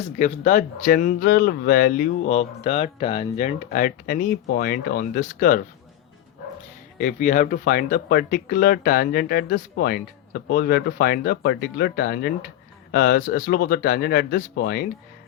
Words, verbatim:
gives the general value of the tangent at any point on this curve. If we have to find the particular tangent at this point, suppose we have to find the particular tangent uh, slope of the tangent at this point,